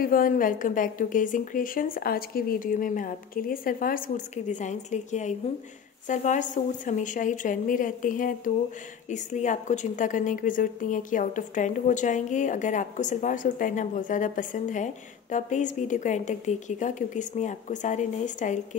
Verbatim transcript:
Everyone, welcome back to gazing creations. आज की video में मैं आपके लिए सलवार सूट्स की डिज़ाइंस लेके आई हूँ। सलवार सूट्स हमेशा ही ट्रेंड में रहते हैं, तो इसलिए आपको चिंता करने की ज़रूरत नहीं है कि आउट ऑफ ट्रेंड हो जाएंगे। अगर आपको सलवार सूट पहनना बहुत ज़्यादा पसंद है तो आप प्लीज़ वीडियो को एंड तक देखिएगा, क्योंकि इसमें आपको सारे नए स्टाइल के